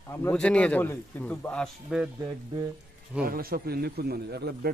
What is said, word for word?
বুঝে নিয়ে যাবে, কিন্তু আসবে দেখবে, এগুলো সব নিখুঁত মানুষ, এগুলো